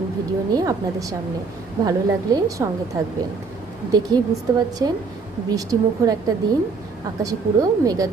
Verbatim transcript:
Video নিয়ে আপনাদের সামনে। ভালো লাগলে সঙ্গে থাকবেন। দেখেই বুঝতে পারছেন বৃষ্টিমুখর একটা দিন, আকাশে পুরো মেঘা